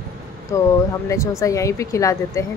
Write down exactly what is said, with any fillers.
तो हमने सोचा यहीं पे खिला देते हैं।